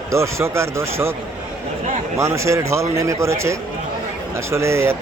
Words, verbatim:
দর্শক আর দর্শক, মানুষের ঢল নেমে পড়েছে। আসলে এত